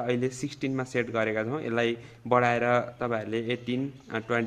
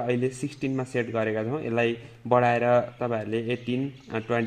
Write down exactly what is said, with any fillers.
अहिले सिक्सटीन मा सेट गरेका छौं। यसलाई बढाएर तपाईहरुले एटीन ट्वेन्टी